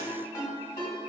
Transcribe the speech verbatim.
(no speech)